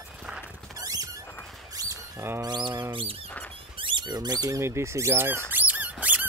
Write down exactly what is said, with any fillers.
Um, you're making me dizzy, guys.